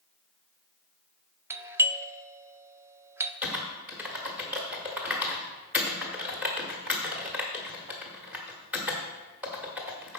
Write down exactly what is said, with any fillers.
(no speech)